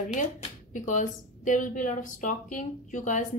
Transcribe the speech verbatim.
real, because there will be a lot of stocking. You guys